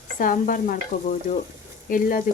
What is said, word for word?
ಸಾಂಬಾರು ಮಾಡ್ಕೋಬೋದು, ಎಲ್ಲದಕ್ಕೂ